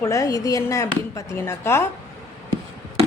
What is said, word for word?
போல் இது என்ன அப்படின்னு பார்த்தீங்கன்னாக்கா